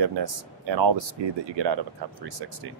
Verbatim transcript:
and all the speed that you get out of a Cup three sixty.